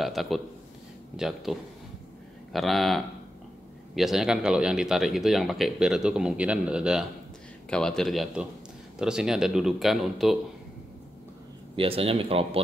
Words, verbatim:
Nggak takut jatuh, karena biasanya kan kalau yang ditarik gitu yang pakai ber itu kemungkinan ada khawatir jatuh. Terus ini ada dudukan untuk biasanya mikrofon